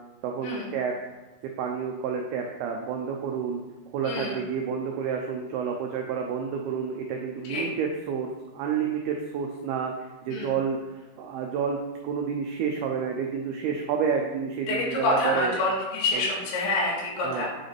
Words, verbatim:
তখন ট্যাপ যে পানীয় কলের ট্যাপটা বন্ধ করুন, খোলা থাকলে গিয়ে বন্ধ করে আসুন, জল অপচয় করা বন্ধ করুন। এটা কিন্তু লিমিটেড সোর্স, আনলিমিটেড সোর্স না যে জল জল কোনোদিন শেষ হবে না, এটা কিন্তু শেষ হবে একদিন। সেই